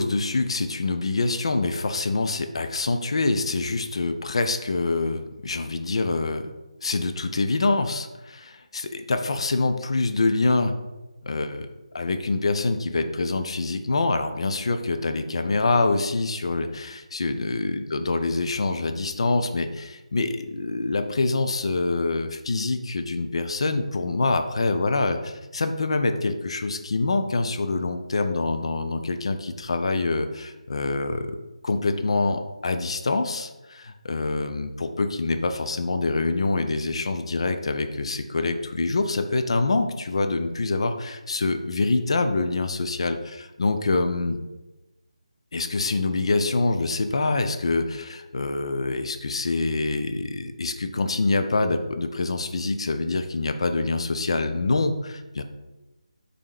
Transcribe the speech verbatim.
dessus que c'est une obligation, mais forcément c'est accentué, c'est juste, heu, presque, heu, j'ai envie de dire, heu, c'est de toute évidence. C'est tu forcément plus de liens, heu, avec une personne qui va être présente physiquement. Alors bien sûr que tu as les caméras aussi sur le sur de dans dans les échanges à distance, mais mais la présence, heu, physique d'une personne, pour moi après voilà, ça peut même être quelque chose qui manque, hein, sur le long terme dans dans dans quelqu'un qui travaille, heu heu, complètement à distance. Hem, pour peu qu'il n'ait pas forcément des réunions et des échanges directs avec, heu, ses collègues tous les jours, ça peut être un manque, tu vois? De ne plus avoir ce véritable lien social. Donc, hem, est-ce que c'est une obligation? Je ne sais pas. Est-ce que, heu, est-ce que c'est est-ce que quand il n'y a pas de de présence physique, ça veut dire qu'il n'y a pas de lien social? Non. Bien